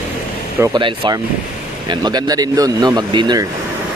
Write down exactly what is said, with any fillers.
Crocodile Farm. Yan, maganda rin doon, no, mag-dinner.